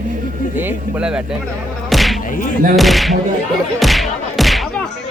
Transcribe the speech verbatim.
ඒ උඹලා වැඩ. ඇයි?